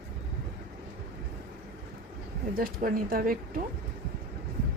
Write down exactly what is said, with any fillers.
Adjust করে নিতে হবে একটু।